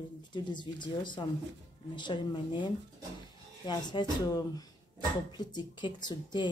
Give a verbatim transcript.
do this video, so I'm showing my name. Yeah, I tried to complete the cake today.